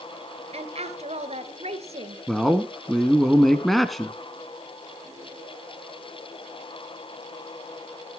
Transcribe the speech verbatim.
And after all that racing, Well, we will make matches.